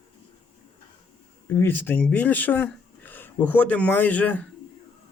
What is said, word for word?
Відстань більша. Виходить майже